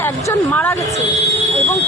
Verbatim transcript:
একজন মারা গেছে এবং